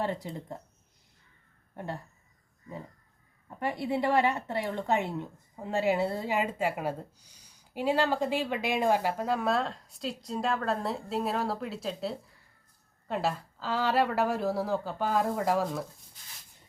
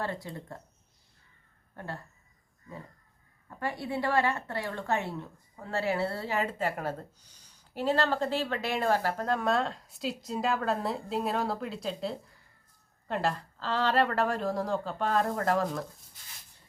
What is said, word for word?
വരച്ചെടുക്കുക. കണ്ടോ ഇങ്ങനെ. അപ്പം ഇതിൻ്റെ വര അത്രയേ ഉള്ളൂ, കഴിഞ്ഞു. ഒന്നരയാണ് ഇത് ഞാൻ എടുത്തേക്കണത്. ഇനി നമുക്കിത് ഇവിടെയാണ് പറഞ്ഞത്. അപ്പം നമ്മൾ സ്റ്റിച്ചിൻ്റെ അവിടെ നിന്ന് ഇതിങ്ങനെ ഒന്ന് പിടിച്ചിട്ട് കണ്ട ആറ് എവിടെ വരുമെന്ന് നോക്കാം. അപ്പോൾ ആറ് ഇവിടെ വന്ന്